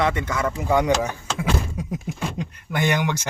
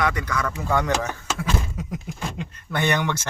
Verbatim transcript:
natin kaharap yung camera. Nahiyang magsalita.